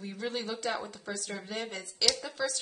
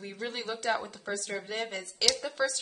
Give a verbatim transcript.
we really looked at with the first derivative is if the first